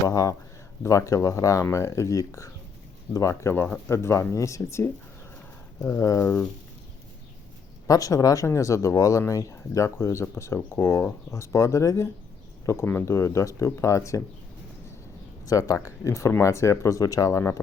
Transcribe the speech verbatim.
вага два кілограми, вік два місяці. Перше враження, задоволений. Дякую за посилку господареві. Рекомендую до співпраці. Це так, інформація прозвучала на